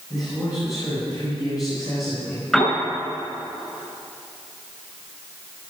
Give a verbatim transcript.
This voice was heard for three years successively.